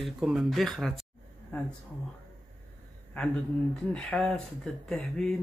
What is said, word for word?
لكم من بخرة. هانتوما عنده النحاس، الذهبي.